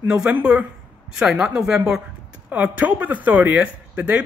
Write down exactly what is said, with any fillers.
November, sorry, not November, October the thirtieth, the day